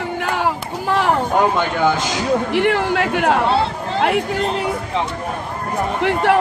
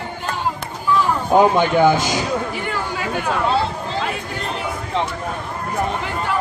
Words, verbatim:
No, come on. Oh my gosh. You didn't make it up. Are you kidding me? Please don't.